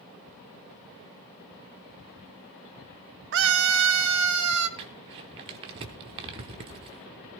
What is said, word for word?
(no speech)